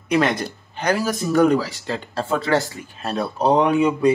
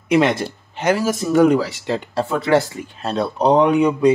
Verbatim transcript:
Imagine having a single device that effortlessly handles all your basic